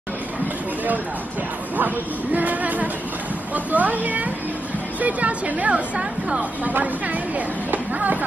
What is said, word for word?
我没有拿家，我拿不起。来来来，我昨天睡觉前没有伤口，宝宝你看一点，然后。